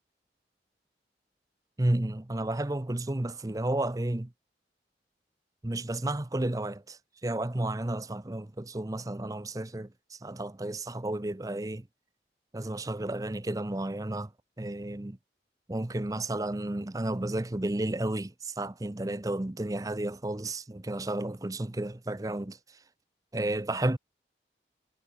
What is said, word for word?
امم انا بحب ام كلثوم، بس اللي هو ايه، مش بسمعها في كل الاوقات. في اوقات معينه بسمع فيها ام كلثوم، مثلا انا مسافر ساعات على الطريق الصحراوي بيبقى ايه، لازم اشغل اغاني كده معينه. إيه، ممكن مثلا انا وبذاكر بالليل قوي الساعه اتنين تلاتة والدنيا هاديه خالص، ممكن اشغل ام كلثوم كده في الباك جراوند. إيه بحب.